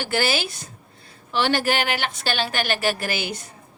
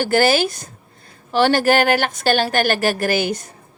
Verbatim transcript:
Grace? O, nagre-relax ka lang talaga, Grace?